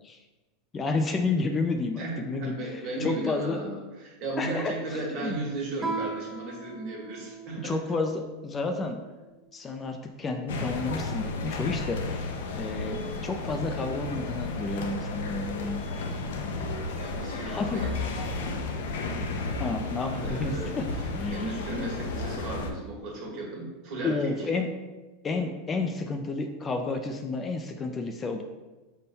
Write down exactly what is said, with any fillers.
Yani senin gibi mi diyeyim artık ne diyeyim? Be benim Çok gibi fazla ha. Ya bu gerçeklerle ben yüzleşiyorum kardeşim. Bana istediğini diyebilirsin. çok fazla zaten sen artık kendini tamamlamışsın bitmiş o işte. Ee, çok fazla kavga olmadığını görüyorum insanların arasında. Ya biz yine Hafif. okula gittik. Ha, ne yaptınız? Endüstri meslek lisesi var bizim okula çok yakın. Full Of erkek. en en en sıkıntılı kavga açısından en sıkıntılı lise o.